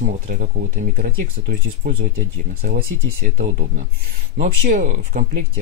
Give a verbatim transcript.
просмотра какого-то микротекста, то есть использовать отдельно. Согласитесь, это удобно. Но вообще в комплекте